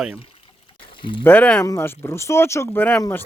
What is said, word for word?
Беремо наш брусочок, беремо наш